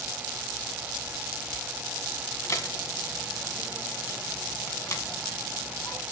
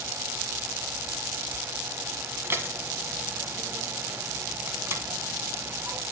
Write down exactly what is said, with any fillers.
(no speech)